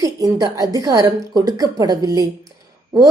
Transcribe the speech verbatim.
இந்த அதிகாரம் கொடுக்கப்படவில்லை.